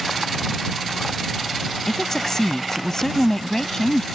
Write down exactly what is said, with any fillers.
If it succeeds, it will certainly make great changes.